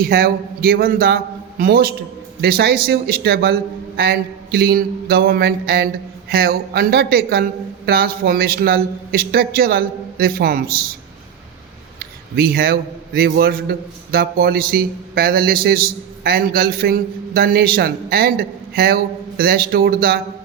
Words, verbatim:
have given the most decisive, stable and clean government and have undertaken transformational structural reforms. We have reversed the policy paralysis engulfing the nation and have restored the